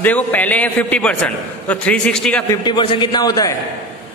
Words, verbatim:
देखो पहले है फिफ्टी परसेंट, तो थ्री सिक्सटी का फिफ्टी परसेंट कितना होता है